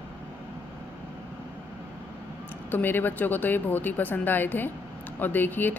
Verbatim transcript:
तो मेरे बच्चों को तो ये बहुत ही पसंद आए थे। और देखिए